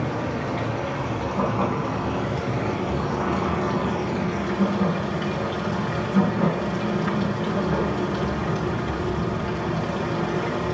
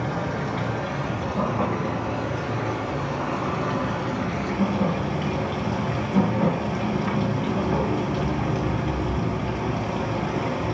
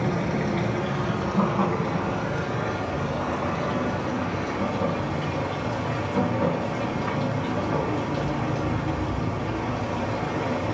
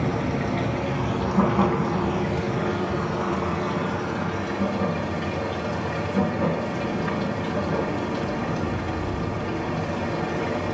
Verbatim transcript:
(no speech)